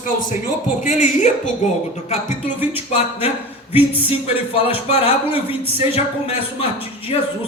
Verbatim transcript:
o Senhor, porque ele ia para o Gólgota, capítulo vinte e quatro, né? vinte e cinco ele fala as parábolas, e vinte e seis já começa o martírio de Jesus.